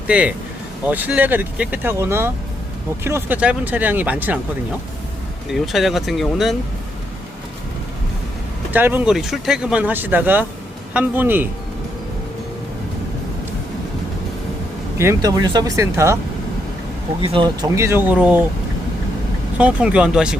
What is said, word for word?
때 어, 실내가 이렇게 깨끗하거나 뭐 키로수가 짧은 차량이 많진 않거든요. 근데 이 차량 같은 경우는 짧은 거리 출퇴근만 하시다가 한 분이 비엠더블유 서비스 센터 거기서 정기적으로 소모품 교환도 하시고